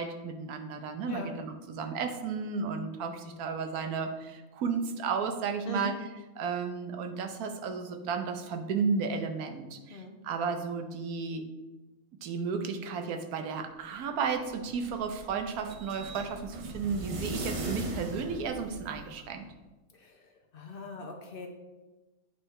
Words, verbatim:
miteinander dann, ne? Man geht Ja. dann noch zusammen essen und tauscht sich da über seine Kunst aus, sage ich mal. Mhm. Ähm, und das ist also so dann das verbindende Element. Mhm. Aber so die die Möglichkeit, jetzt bei der Arbeit so tiefere Freundschaften, neue Freundschaften zu finden, die sehe ich jetzt für mich persönlich eher so 'n bisschen eingeschränkt. Ah, okay.